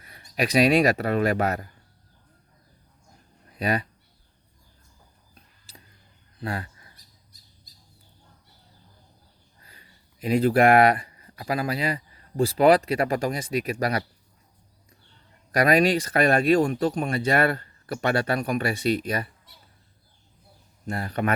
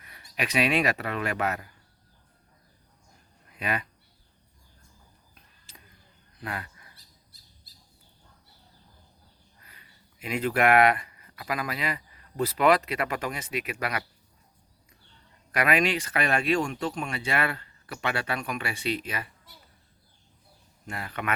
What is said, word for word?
X-nya ini enggak terlalu lebar. Ya. Nah, ini juga apa namanya? Buspot kita potongnya sedikit banget. Karena ini sekali lagi untuk mengejar kepadatan kompresi ya. Nah, kemarin